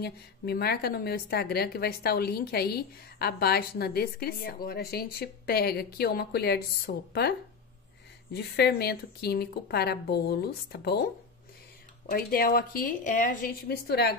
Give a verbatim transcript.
Me marca no meu Instagram, que vai estar o link aí abaixo na descrição. E agora a gente pega aqui, ó, uma colher de sopa de fermento químico para bolos, tá bom? O ideal aqui é a gente misturar